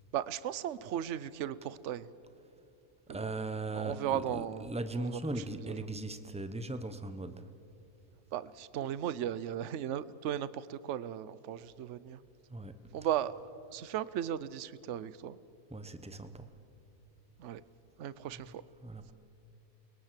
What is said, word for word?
Bah, je pense que c'est en projet vu qu'il y a le portail. On Euh, verra dans, la dans un dimension, elle, prochain elle épisode. existe déjà dans un mode. Bah, dans les modes, il y a, il y a, il y en a tout et n'importe quoi là, on parle juste de Vanilla. Ouais, Bon bah, ça fait un plaisir de discuter avec toi. ouais, c'était sympa. Allez, à une prochaine fois. Voilà.